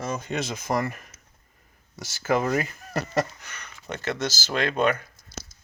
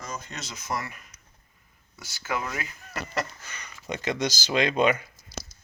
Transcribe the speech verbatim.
Oh, here's a fun discovery. Look at this sway bar.